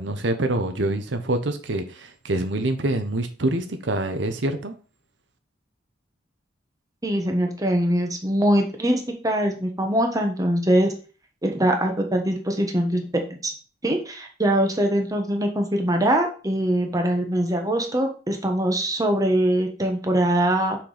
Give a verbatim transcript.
No sé, pero yo he visto en fotos que, que es muy limpia y es muy turística, ¿es cierto? Sí, señor Kevin, es muy turística, es muy famosa, entonces está a total disposición de ustedes, ¿sí? Ya usted entonces me confirmará, eh, para el mes de agosto estamos sobre temporada